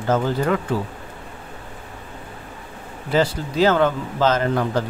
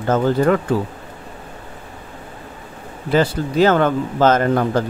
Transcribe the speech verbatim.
double zero to dash দিয়ে আমরা বায়ারের নামটা